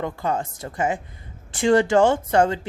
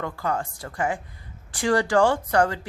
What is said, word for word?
cost, okay? Two adults, I would be